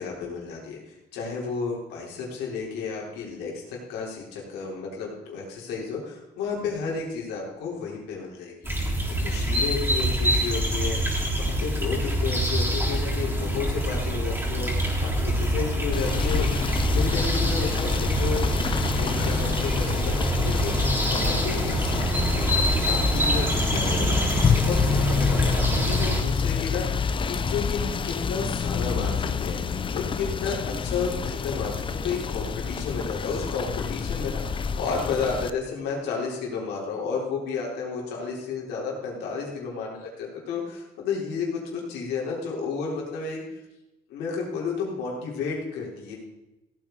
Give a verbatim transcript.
यहाँ पे मिल जाती है। चाहे वो बाइसेप से लेके आपकी लेग्स तक का सीचक का मतलब एक्सरसाइज़ हो, वहाँ पे हर एक चीज़ आपको वहीं पे मिल जाएगी। तो मशीनें इतनी अच्छी-अच्छी होती हैं, वहाँ पे लोग इतने अच्छे होते हैं, कहीं न कहीं लोगों से बातें हो जाती हैं, एक्सरसाइज़ भी हो जाती है। कहीं न कहीं मैं बताऊँ तो जो घर बैठे जैसे काफ़ी काफ़ी चीज़ें सीखने को मिला और एक दूसरे की ना कि जो कि कितना सारा बात करते हैं और कितना अच्छा और बेहतर बात है। तो एक कॉम्पिटिशन में रहता है, उस कॉम्पिटिशन में ना और मज़ा आता है। जैसे मैं चालीस किलो मार रहा हूँ और वो भी आते हैं, वो चालीस से ज़्यादा पैंतालीस किलो मारने लग जाते हैं। तो मतलब ये कुछ-कुछ चीज़ें हैं ना जो और मतलब एक मैं अगर बोलूँ तो मोटिवेट करती है।